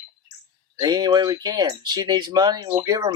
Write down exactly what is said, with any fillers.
any way we can. She needs money, we'll give her